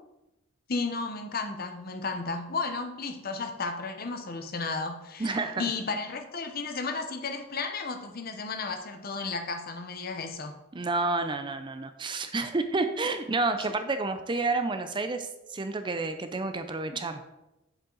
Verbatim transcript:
Sí, no, me encanta, me encanta. Bueno, listo, ya está, problema solucionado. ¿Y para el resto del fin de semana sí tenés planes o tu fin de semana va a ser todo en la casa? No me digas eso. No, no, no, no, no. No, que aparte como estoy ahora en Buenos Aires, siento que, que tengo que aprovechar.